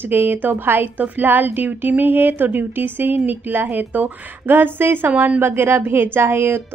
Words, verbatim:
गई है। तो भाई तो फिलहाल ड्यूटी में है, तो ड्यूटी से ही निकला है, तो घर से सामान वगैरह भेजा है।